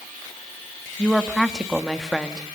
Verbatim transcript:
You are practical, my friend.